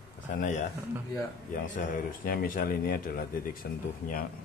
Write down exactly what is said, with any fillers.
ke sana ya. Ya. Yang seharusnya misal ini adalah titik sentuhnya